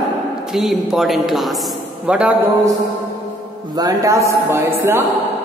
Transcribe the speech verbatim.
three important laws. What are those? Van der Waals law,